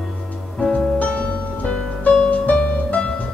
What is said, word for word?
(no speech)